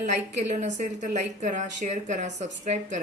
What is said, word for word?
Like केलं नसेल तर लाईक करा, शेअर करा, सबस्क्राईब करा.